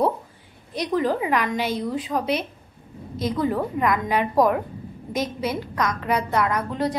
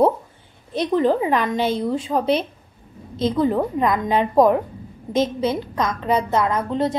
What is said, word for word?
এগুলো রান্নায় ইউজ হবে। এগুলো রান্নার পর দেখবেন কাঁকড়ার দাঁড়াগুলো